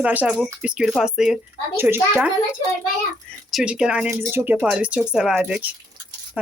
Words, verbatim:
Arkadaşlar bu bisküvili pastayı Abi çocukken çocukken annem bize çok yapardı. Biz çok severdik.